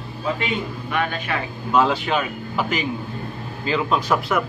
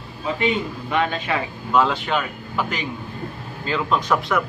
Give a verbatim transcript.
Pating. Bala shark. Bala shark. Pating. Meron pang sapsap.